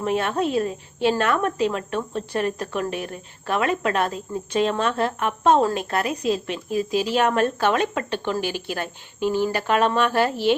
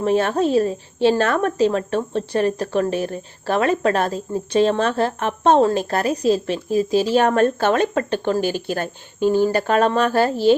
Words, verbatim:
உண்மையாக இரு, என் நாமத்தை மட்டும் உச்சரித்து கொண்டிரு, கவலைப்படாதே, நிச்சயமாக அப்பா உன்னை கரை சேர்ப்பேன். இது தெரியாமல் கவலைப்பட்டு கொண்டிருக்கிறாய். நீ நீண்ட காலமாக ஏன்